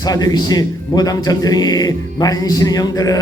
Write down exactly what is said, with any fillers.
사대기씨 무당 점쟁이 만신의 영들은